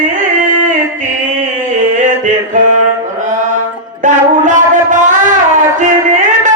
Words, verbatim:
देखा दाऊ लागता